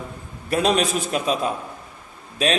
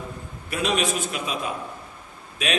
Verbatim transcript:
घृणा महसूस करता था। देन